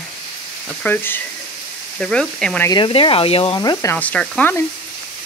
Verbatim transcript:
approach the rope, and when I get over there, I'll yell on rope and I'll start climbing.